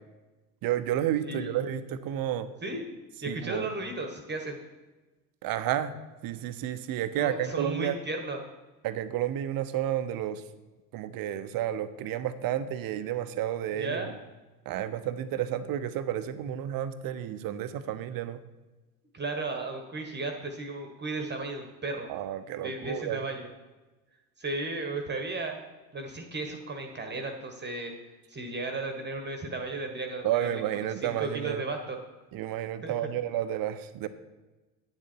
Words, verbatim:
Yo, yo los he visto, yo los he visto, es como, ¿Sí? ¿Y sí, escuchas los como, ruiditos? ¿Qué hacen? ajá, sí, sí, sí, sí, es que Oh, acá en son muy Colombia, tiernos. acá en Colombia hay una zona donde los, como que, o sea, los crían bastante y hay demasiado de ellos. ¿Ya? Ah, es bastante interesante porque se parecen como unos hámster y son de esa familia, ¿no? Claro, a un cuy gigante, así como cuy del tamaño de un perro. Ah, qué De, de ese locura. tamaño. Sí, me gustaría. Lo que sí es que esos comen caleta, entonces si llegaran a tener uno de ese tamaño tendría que No, y me darle como imagino el cinco tamaño kilos de de, pasto. y me imagino el tamaño de las, de las,